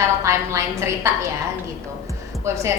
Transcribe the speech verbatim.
secara timeline cerita ya gitu. Web series